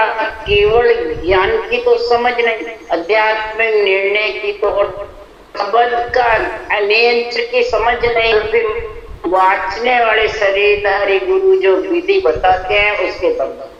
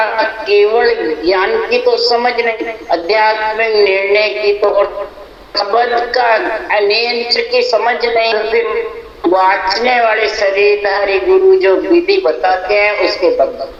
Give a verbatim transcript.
केवल ज्ञान की तो समझ नहीं, अध्यात्म निर्णय की तो शब्द का अनेंद्र की समझ नहीं। फिर वाचने वाले शरीरधारी गुरु जो विधि बताते हैं उसके बंधन